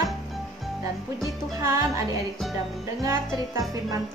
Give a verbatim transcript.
Dan puji Tuhan, adik-adik sudah mendengar cerita firman